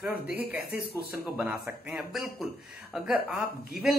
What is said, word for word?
और देखिए कैसे इस क्वेश्चन को बना सकते हैं। बिल्कुल अगर आप गिवन